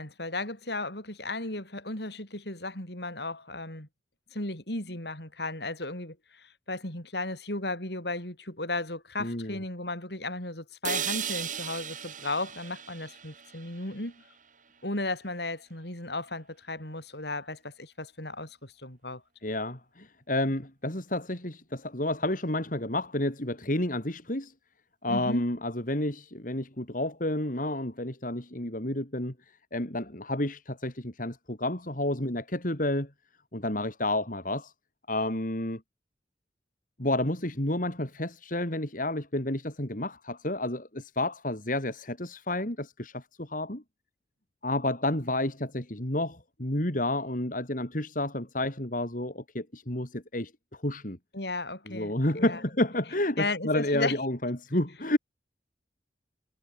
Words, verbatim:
Weil da gibt's ja wirklich einige v unterschiedliche Sachen, die man auch, ähm, ziemlich easy machen kann. Also, irgendwie, weiß nicht, 'n kleines Yoga-Video bei YouTube oder so Mhm. Krafttraining, wo man wirklich einfach nur so zwei Hanteln zu Hause für braucht. Dann macht man das fünfzehn Minuten, ohne dass man da jetzt 'n Riesenaufwand betreiben muss oder weiß was ich was für 'ne Ausrüstung braucht. Ja, ähm, das ist tatsächlich das so was habe ich schon manchmal gemacht, wenn du jetzt über Training an sich sprichst. Mhm. Ähm, also, wenn ich wenn ich gut drauf bin, ne, und wenn ich da nicht irgendwie übermüdet bin, ähm, dann habe ich tatsächlich 'n kleines Programm zu Hause mit 'ner Kettlebell und dann mache ich da auch mal was. Ähm boah, da muss ich nur manchmal feststellen, wenn ich ehrlich bin, wenn ich das dann gemacht hatte also, es war zwar sehr, sehr satisfying, das geschafft zu haben, aber dann war ich tatsächlich noch müder und als ich dann am Tisch saß beim Zeichnen, war so: „Okay, ich muss jetzt echt pushen.“ Ja, okay, So. ja. Ja, Das dann ist war dann das eher die vielleicht Augen fallen zu.